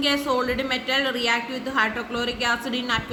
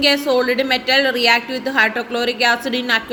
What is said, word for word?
A solid metal react with hydrochloric acid in aqueous